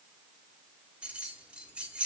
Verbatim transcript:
(no speech)